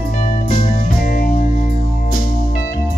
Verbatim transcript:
(no speech)